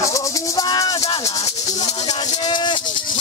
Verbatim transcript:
Ogun bá dàlà, ìmọ̀jáde.